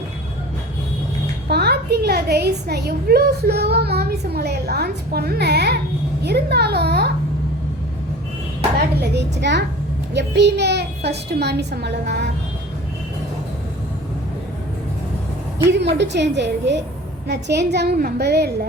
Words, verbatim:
பார்த்தீங்களா கைஸ், நான் எவ்வளோ ஸ்லோவாக மாமிசமலையை லான்ச் பண்ணேன், இருந்தாலும் பேட்டில் ஜெயிச்சிட்டேன். எப்பயுமே ஃபர்ஸ்ட் மாமிசமலை தான். இது மட்டும் சேஞ்ச் ஆயிருக்கு. நான் சேஞ்ச் ஆகும் நம்பவே இல்லை.